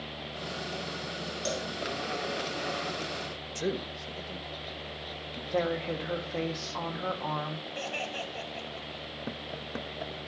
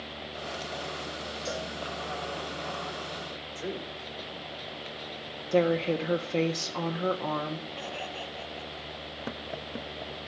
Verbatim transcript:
True. Sarah hid her face on her arm.